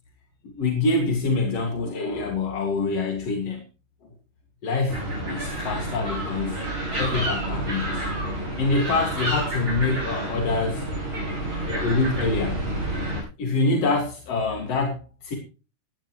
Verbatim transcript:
We gave the same examples earlier, but I will reiterate them. Life is faster because of it are convenience. In the past, you had to make uh, orders a week earlier. If you need that um that